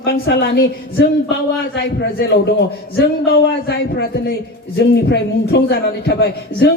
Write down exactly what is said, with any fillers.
बांसालानि जों बावा जायफ्रा जेलाव दङ जों बावा जायफ्रा दिनै जोंनिफ्राय मुंख्लं जानानै थाबाय जों